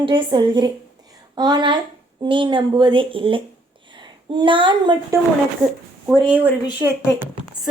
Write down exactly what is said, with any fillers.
என்று சொல்கிறேன், ஆனால் நீ நம்புவதே இல்லை. நான் மட்டும் உனக்கு ஒரே ஒரு விஷயத்தை